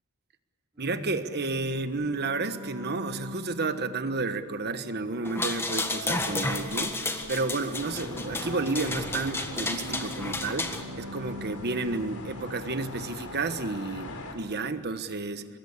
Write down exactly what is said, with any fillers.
Mira que eh, la verdad es que no, o sea, justo estaba tratando de recordar si en algún momento yo podía cruzar con ellos, pero bueno, no sé, aquí Bolivia no es tan turístico como tal, es como que vienen en épocas bien específicas y, y ya, entonces